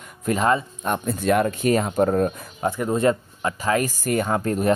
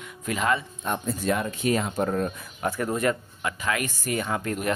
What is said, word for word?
फिलहाल आप इंतज़ार रखिए। यहाँ पर बात करें दो हज़ार अट्ठाईस से यहाँ पे दो हज़ार